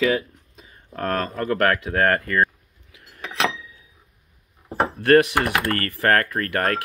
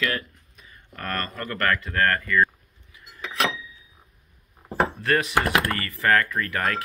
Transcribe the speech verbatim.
it. Uh, I'll go back to that here. This is the factory die